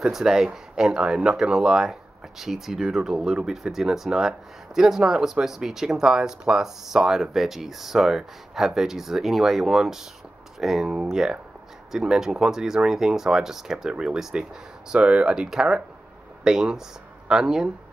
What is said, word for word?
for today, and I'm not going to lie, I cheatsy doodled a little bit for dinner tonight. Dinner tonight was supposed to be chicken thighs plus side of veggies, so have veggies any way you want, and yeah, didn't mention quantities or anything, so I just kept it realistic. So I did carrot, beans, onion,